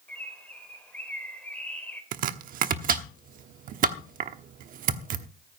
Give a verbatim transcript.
(no speech)